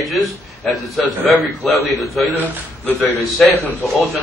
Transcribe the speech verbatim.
As it says very clearly in the Torah, the Torah Sechem to ocean